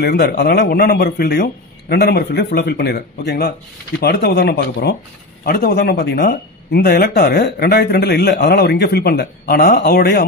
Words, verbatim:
இருந்தார். அதனால ஒன்னாம் நம்பர் ஃபீல்டையும் ரெண்டாம் நம்பர் ஃபீல்டையும் ஃபுல்லா ஃபில் பண்ணிடுறேன். ஓகேங்களா? இப்போ அடுத்த உதாரணம் பார்க்க போறோம். அடுத்த உதாரணம் பாத்தீங்கன்னா இந்த எலக்டார் ரெண்டாயிரத்தி ரெண்டுல இல்ல, அதனால அவர் இங்க ஃபில் பண்ணல. ஆனா அவருடைய